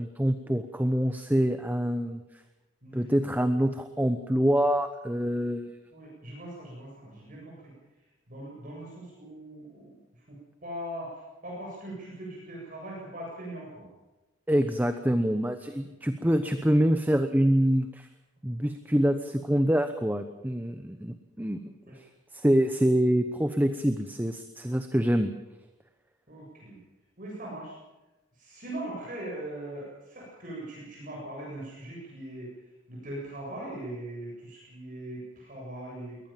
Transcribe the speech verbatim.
temps pour commencer un peut-être un autre emploi, heu, Oui, je vois ça, je vois ça, j'ai bien compris. Dans le, dans le sens où faut pas, pas parce que tu fais du télétravail, il faut pas être feignant, quoi. exactement. Bah, tu tu peux tu peux même faire une bousculade secondaire, quoi. Mmh, mmh, c'est c'est trop flexible, c'est c'est ça ce que j'aime. Ok. Oui, ça marche. Sinon, après, euh, certes que tu, tu m'as parlé d'un sujet qui est le télétravail et tout ce qui est travail et